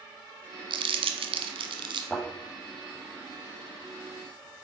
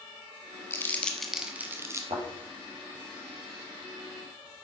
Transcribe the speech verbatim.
(no speech)